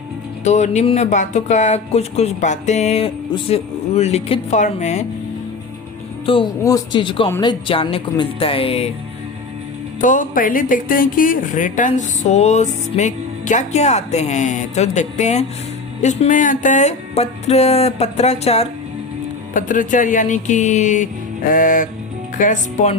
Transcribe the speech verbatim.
तो निम्न बातों का कुछ कुछ बातें उस लिखित फॉर्म में, तो उस चीज़ को हमने जानने को मिलता है। तो पहले देखते हैं कि रिटर्न सोर्स में क्या क्या आते हैं। तो देखते हैं, इसमें आता है पत्र पत्राचार पत्राचार यानी कि करस्पॉन्ड